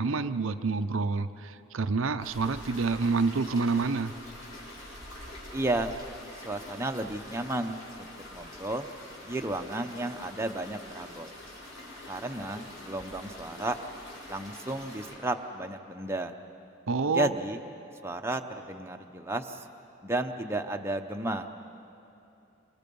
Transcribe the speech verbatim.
Aman buat ngobrol, karena suara tidak memantul kemana-mana. Iya, suasana lebih nyaman untuk ngobrol di ruangan yang ada banyak perabot. Karena gelombang suara langsung diserap banyak benda. Oh, Jadi, suara terdengar jelas dan tidak ada gema.